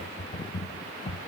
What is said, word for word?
(no speech)